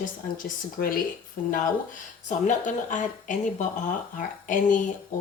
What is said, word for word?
just and just grill it for now. So I'm not going to add any butter or any